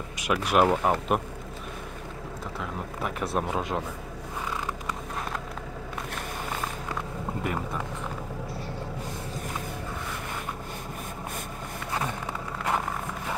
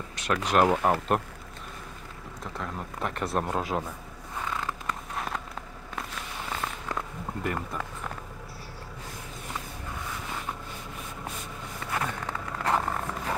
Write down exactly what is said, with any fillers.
przegrzało auto. To tak, no takie zamrożone. Wiem tak.